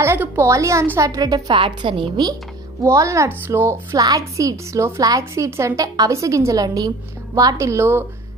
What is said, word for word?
అలాగే poly unsaturated fats అనేవి వాల్నట్స్లో, flag సీడ్స్లో, flax seeds అంటే అవిసె గింజలండి, వాటిల్లో